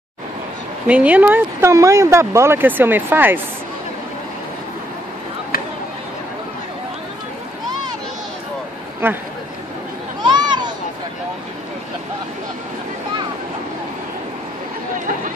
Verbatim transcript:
Menino, olha o tamanho da bola que esse homem faz. Ah.